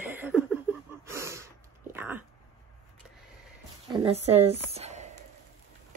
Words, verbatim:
Yeah. And this is